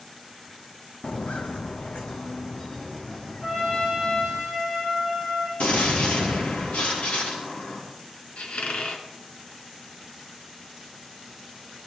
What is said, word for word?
(no speech)